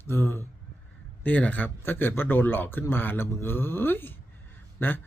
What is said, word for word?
เออนี่แหละครับถ้าเกิดว่าโดนหลอกขึ้นมาแล้วมึงเอ้ยนะ